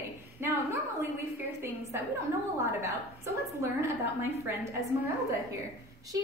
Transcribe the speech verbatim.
Now, normally we fear things that we don't know a lot about, so let's learn about my friend Esmeralda here. She